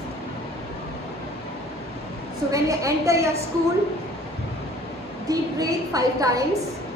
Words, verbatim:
So when you enter your school, deep breathe five times.